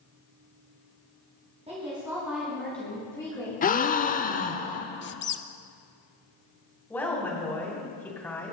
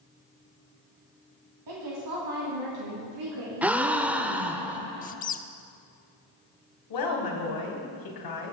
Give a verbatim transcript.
Ah! "Well, my boy," he cried.